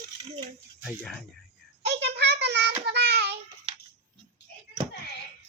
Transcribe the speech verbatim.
ଆଜ୍ଞା ଆଜ୍ଞା।